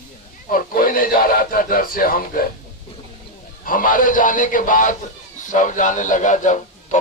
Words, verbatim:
और कोई नहीं जा रहा था, डर से हम गए। हमारे जाने के बाद सब जाने लगा, जब